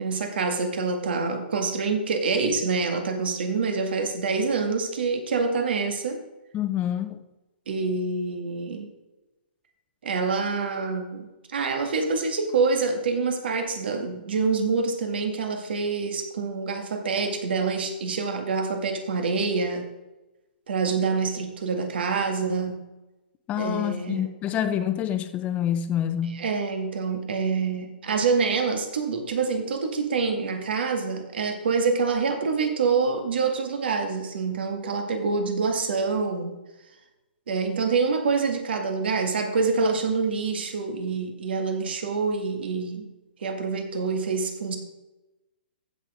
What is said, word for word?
Essa casa que ela tá construindo, que é isso, né, ela tá construindo, mas já faz dez anos que que ela tá nessa. Uhum. E ela ah, ela fez bastante coisa. Tem umas partes da de uns muros também que ela fez com garrafa PET, que daí ela enche encheu a garrafa PET com areia, pra ajudar na estrutura da casa. Ah, sim. Eh Eu já vi muita gente fazendo isso mesmo. É, então, eh, as janelas, tudo, tipo assim, tudo que tem na casa é coisa que ela reaproveitou de outros lugares, assim, então, que ela pegou de doação. Eh, então tem uma coisa de cada lugar, sabe, coisa que ela achou no lixo e e ela lixou e e reaproveitou e fez func